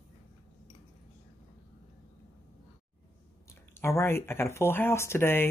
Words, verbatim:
All right, I got a full house today.